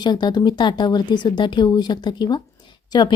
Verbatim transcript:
शकता तुम्ही ताटावरती सुद्धा ठेवू शकता किंवा